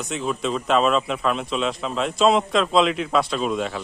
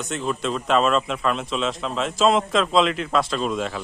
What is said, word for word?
ঘুরতে ঘুরতে আবারও আপনার ফার্মে চলে আসলাম ভাই। চমৎকার কোয়ালিটির পাঁচটা গরু দেখালেন।